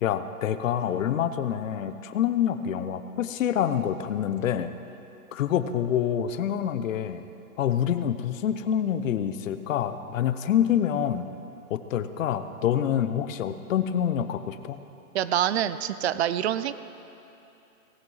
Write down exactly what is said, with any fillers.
야, 내가 얼마 전에 초능력 영화 푸시라는 걸 봤는데, 그거 보고 생각난 게, 아, 우리는 무슨 초능력이 있을까? 만약 생기면 어떨까? 너는 혹시 어떤 초능력 갖고 싶어? 야, 나는 진짜, 나 이런 생,